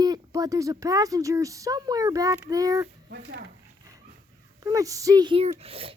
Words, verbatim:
it, but there's a passenger somewhere back there. Watch out. Pretty much see here.